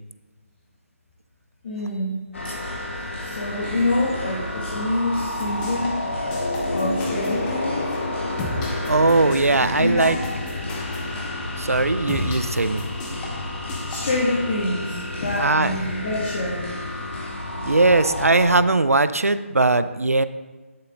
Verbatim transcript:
Mm. So you know like this new season of Stranger Things? Oh yeah, I like. Sorry, you you say. Stranger Things. That Ah, um, that show. yes, I haven't watched it, but yeah,